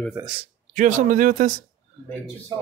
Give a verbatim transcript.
with this? Do you have something to do with this?